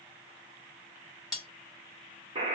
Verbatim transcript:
(no speech)